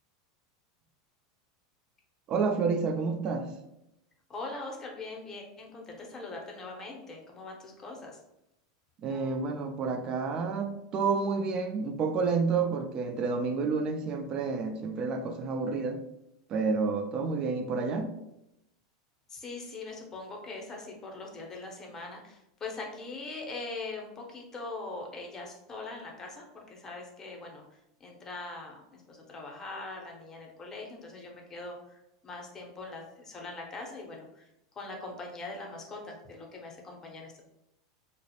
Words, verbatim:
Hola Florisa, ¿cómo estás? Hola Oscar, bien, bien, contenta de saludarte nuevamente. ¿Cómo van tus cosas? Eh, bueno, por acá todo muy bien, un poco lento porque entre domingo y lunes siempre, siempre la cosa es aburrida, pero todo muy bien. ¿Y por allá? Sí, sí, me supongo que es así por los días de la semana. Pues aquí eh, un poquito eh, ya sola en la casa, porque sabes que, bueno, entra mi esposo a trabajar, la niña en el colegio, entonces yo me quedo más tiempo en la, sola en la casa y bueno, con la compañía de la mascota, que es lo que me hace compañía en estos.